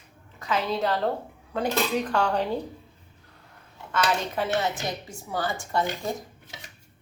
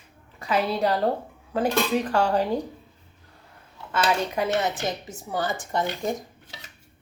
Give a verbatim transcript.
খাইনি ডালও, মানে কিছুই খাওয়া হয়নি। আর এখানে আছে এক পিস মাছ কালকের,